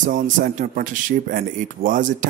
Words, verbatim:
on Sentinel Partnership, and it was a